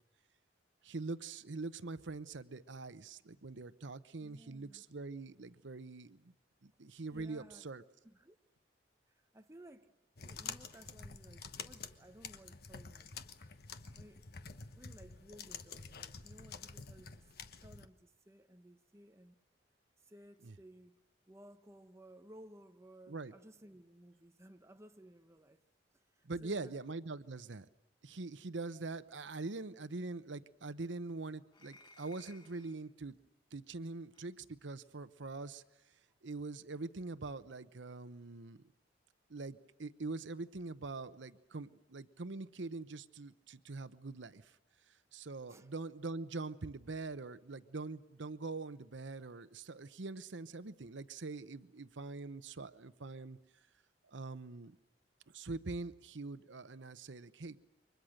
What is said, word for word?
He looks he looks my friends at the eyes, like when they're talking. He looks very like very. He really Yeah, observes. I feel like you know that's why like what I don't know what you call it like when when you like grow your dogs like you know when people tell you to s- tell them to sit and they sit and sit Yeah. they walk over roll over. Right. I've just seen it in movies. I'm, I've not seen it in real life. But So yeah, yeah, yeah, my dog does that. He he does that. I, I didn't I didn't like I didn't want it like I wasn't really into teaching him tricks because for for us it was everything about like um like it, it was everything about like com- like communicating just to, to to have a good life. So don't don't jump in the bed or like don't don't go on the bed or st- he understands everything. Like say if if I am swa- if I am um, sweeping, he would uh, and I say like, "Hey."